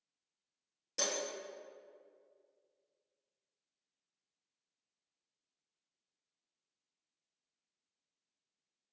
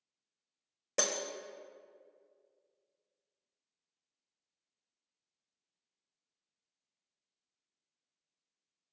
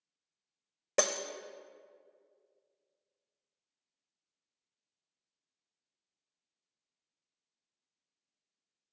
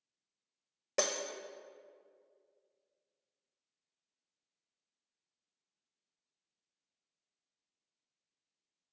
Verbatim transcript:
(no speech)